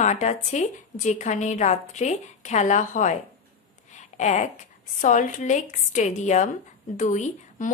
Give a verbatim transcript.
মাঠ আছে যেখানে রাত্রে খেলা হয়। এক সল্ট লেক স্টেডিয়াম, দুই